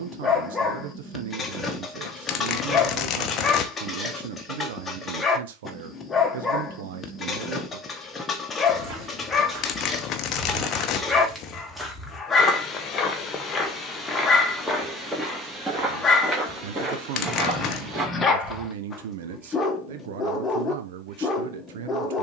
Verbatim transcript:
Sometimes a lot of defending a dying fish can mean death. The reaction of heated iron and intense fire has been applied in various After the furnace was emptied, after remaining two minutes, they brought out a thermometer which stood at three hundred twenty